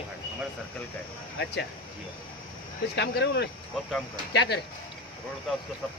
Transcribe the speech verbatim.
हमारा सर्कल का है। अच्छा जी, कुछ काम करे उन्होंने? बहुत काम करे। क्या करे? रोड का उसको सब